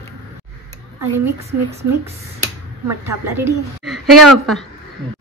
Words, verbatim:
आणि mix mix mix मठ्ठा आपला रेडी आहे. हे काय पप्पा